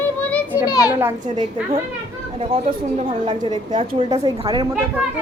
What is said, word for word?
এটা ভালো লাগছে দেখতে, খুব এটা কত সুন্দর ভালো লাগছে দেখতে। আর চুলটা সেই ঘাড়ের মতো